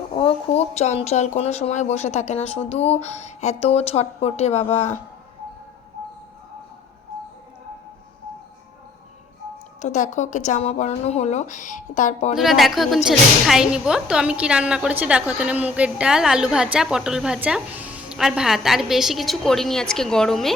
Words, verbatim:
ও খুব চঞ্চল, কোনো সময় বসে থাকে না, শুধু এত ছটপটে বাবা। তো দেখো ওকে জামা পরানো হলো, তারপরে দেখো এখন ছেলেকে খাইয়ে নিব। তো আমি কি রান্না করেছি দেখো, এখানে মুগের ডাল, আলু ভাজা, পটল ভাজা আর ভাত, আর বেশি কিছু করিনি আজকে গরমে।